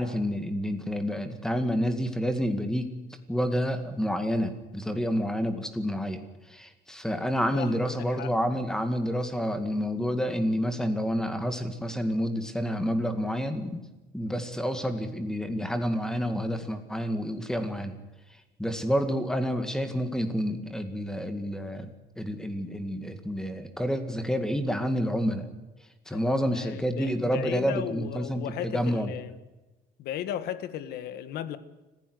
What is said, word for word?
عارف إن إن أنت يبقى تتعامل مع الناس دي، فلازم يبقى ليك واجهة معينة بطريقة معينة بأسلوب معين. فأنا عامل دراسة برضو، عامل عامل دراسة للموضوع ده، إن مثلا لو أنا هصرف مثلا لمدة سنة مبلغ معين بس أوصل لف- ل- لحاجة معينة وهدف معين و- وفئة معينة. بس برضو أنا شايف ممكن يكون ال ال ال ال ال- ال- قرية الذكية بعيدة عن العملاء. فمعظم الشركات دي الإدارات بتاعتها بعيدة بتكون و- مثلا في وحتة التجمع. ال بعيدة وحتة ال- المبلغ